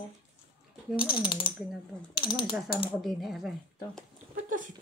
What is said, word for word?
Yung ano, yung pinabag. Anong sasama ko din eh, aray? Ito. Ba't kasi